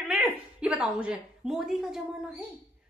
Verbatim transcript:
ये बताओ मुझे, मोदी का जमाना है